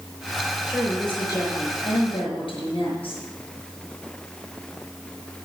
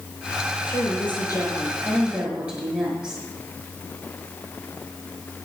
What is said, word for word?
Please, Mister Gentleman, I don't know what to do next.